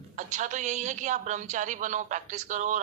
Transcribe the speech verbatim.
अच्छा तो यही है कि आप ब्रह्मचारी बनो, प्रैक्टिस करो।